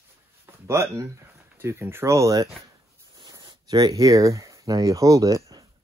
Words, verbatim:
button to control it is right here. Now you hold it